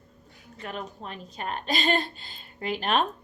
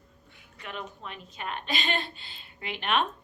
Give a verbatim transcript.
got a whiny cat right now.